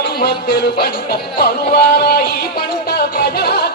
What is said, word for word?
మద్దెలు పంట పనువారా ఈ పంట ప్రజా